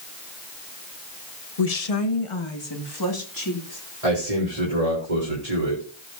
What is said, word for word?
With shining eyes and flushed cheeks, I seemed to draw closer to it.